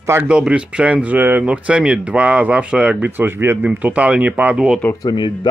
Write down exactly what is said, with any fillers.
tak dobry sprzęt, że no chcę mieć dwa, zawsze jakby coś w jednym totalnie padło, to chcę mieć